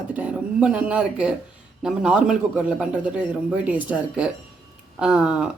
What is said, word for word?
பார்த்துட்டேன். ரொம்ப நல்லா இருக்குது. நம்ம நார்மல் குக்கரில் பண்ணுறதோட இது ரொம்ப டேஸ்ட்டாக இருக்குது.